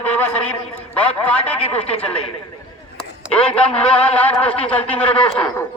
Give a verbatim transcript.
देवा शरीफ बहुत कांटे की कुश्ती चल रही है, एकदम लोहा लाट कुश्ती चलती मेरे दोस्तों।